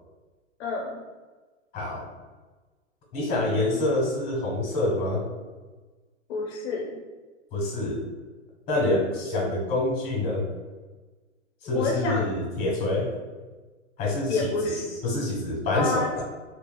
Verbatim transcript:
好，你想的颜色是红色吗？不是。不是。那你的想的工具呢？是不我想是铁锤还是也起子？不是。不是起子，扳手。呃，